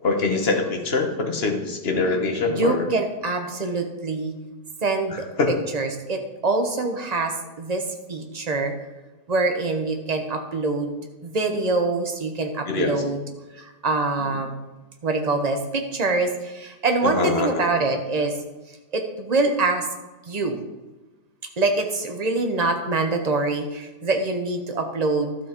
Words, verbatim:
Or can you send a picture for the skin skin irritation? You Or can absolutely send pictures. It also has this feature wherein you can upload videos, you can videos? upload um, what do you call this? Pictures. And one good thing Uh-huh. about it is it will ask you, like it's really not mandatory that you need to upload